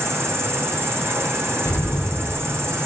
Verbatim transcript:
(no speech)